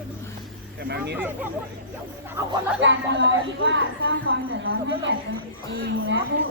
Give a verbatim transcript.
แต่มานี้ดิการละร้อยว่าสร้างความเดือดร้อนให้แก่ตนเองและผู้